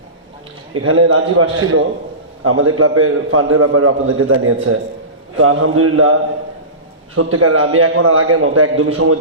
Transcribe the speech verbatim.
এখানে রাজীব আসছিল, আমাদের ক্লাবের ফান্ডের ব্যাপারে আপনাদেরকে জানিয়েছে। তো আলহামদুলিল্লাহ সত্যিকার আমি এখন আর আগের মতো একদমই সময়